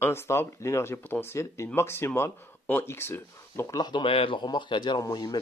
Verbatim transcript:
instable l'énergie potentielle est maximale en X E. Donc لاحظوا معايا هاد الغومارك هادي راه مهمه